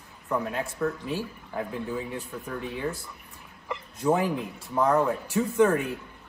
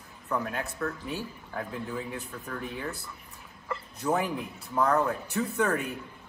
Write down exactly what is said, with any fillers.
from an expert, me. I've been doing this for thirty years. Join me tomorrow at two thirty